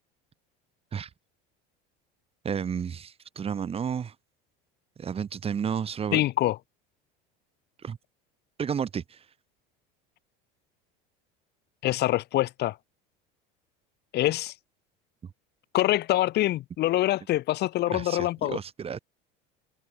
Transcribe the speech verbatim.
Em, Futurama no. Adventure Time no. Solo... Cinco. Rick and Morty. Esa respuesta es correcta, Martín. Lo lograste. Pasaste la ronda Gracias, relámpago. Dios, gracias.